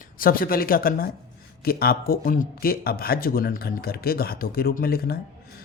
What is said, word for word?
सबसे पहले क्या करना है कि आपको उनके अभाज्य गुणनखंड करके घातों के रूप में लिखना है।